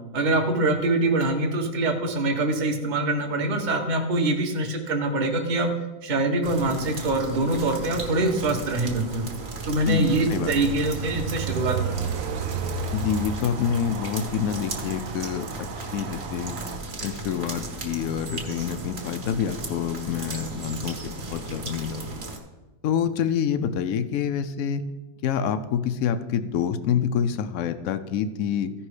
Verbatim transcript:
अगर आपको प्रोडक्टिविटी बढ़ानी है तो उसके लिए आपको समय का भी सही इस्तेमाल करना पड़ेगा और साथ में आपको ये भी सुनिश्चित करना पड़ेगा कि आप शारीरिक और मानसिक तौर दोनों तौर पे आप थोड़े स्वस्थ रहें बिल्कुल। तो मैंने जी, ये सही बात है। तरीके थे जिनसे शुरुआत करी। जी, ये तो आपने बहुत ही ना देखिए एक अच्छी जैसे शुरुआत की और कहीं न कहीं फ़ायदा भी आपको मैं मानता हूँ कि बहुत ज़्यादा मिला होगा। तो चलिए ये बताइए कि वैसे क्या आपको किसी आपके दोस्त ने भी कोई सहायता की थी